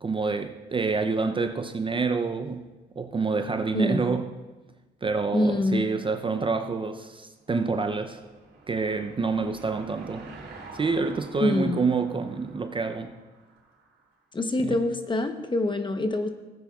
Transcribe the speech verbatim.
como de eh, ayudante de cocinero o como de Mm, jardinero, pero sí, o mm. sea, fueron trabajos temporales que no me gustaron tanto. Sí, ahorita estoy muy Mm. cómodo con lo que hago. Sí, ¿te Sí. gusta? Qué bueno. ¿Y te gusta?